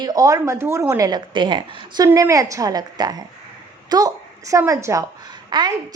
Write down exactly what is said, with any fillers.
और मधुर होने लगते हैं, सुनने में अच्छा लगता है। तो समझ जाओ। एंड